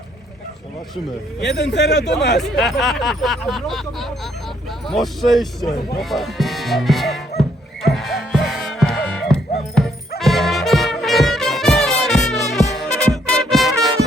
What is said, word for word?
Zobaczymy. jeden zero do nas. Masz szczęście.